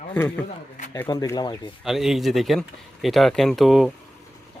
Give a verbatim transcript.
এখন দেখলাম আর কি। আর এই যে দেখেন এটা কিন্তু